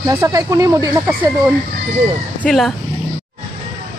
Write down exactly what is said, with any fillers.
Nasakay ko nimo, di na kasya doon. Sila.